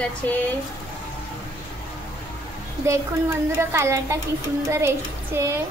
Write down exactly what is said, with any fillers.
আছে দেখুন বন্ধুরা কালারটা কি সুন্দর এসেছে।